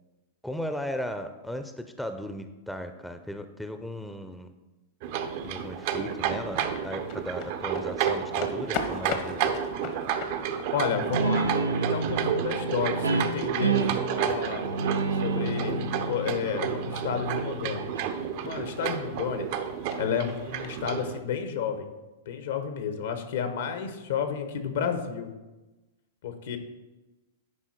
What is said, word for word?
Como ela era antes da ditadura militar, cara? Teve, teve algum, teve algum efeito nela, na época da, da colonização, da ditadura? Como ela foi? Olha, vamos lá. Então, um pouco da história, você entender sobre é, o estado de Rondônia. O estado de Rondônia, ela é um estado assim, bem jovem, bem jovem mesmo. Eu acho que é a mais jovem aqui do Brasil, porque